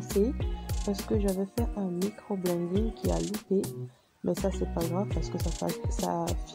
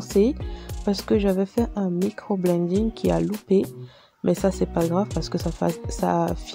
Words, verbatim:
forcé parce que j'avais fait un micro blending qui a loupé, mais ça c'est pas grave parce que ça, ça